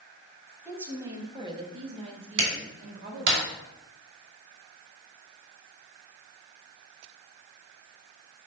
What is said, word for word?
Hence you may infer that these nine species, and probably